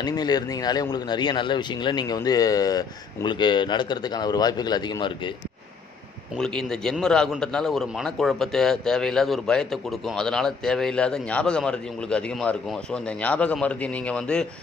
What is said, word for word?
தனிமையில் இருந்தீங்கனாலே உங்களுக்கு நிறைய நல்ல விஷயங்களை நீங்கள் வந்து உங்களுக்கு நடக்கிறதுக்கான ஒரு வாய்ப்புகள் அதிகமாக இருக்குது. உங்களுக்கு இந்த ஜென்ம ராகுன்றதுனால ஒரு மனக்குழப்பத்தை, தேவையில்லாத ஒரு பயத்தை கொடுக்கும். அதனால் தேவையில்லாத ஞாபக மறதி உங்களுக்கு அதிகமாக இருக்கும். ஸோ இந்த ஞாபக மறதி நீங்கள் வந்து